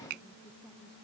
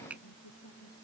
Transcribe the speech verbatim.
(no speech)